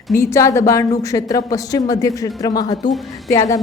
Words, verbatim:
નીચા દબાણનું ક્ષેત્ર પશ્ચિમ મધ્ય ક્ષેત્રમાં હતું તે આગામી